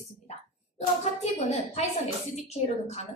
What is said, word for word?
있습니다. 또한 파티브는 파이썬 에스디케이로도 가능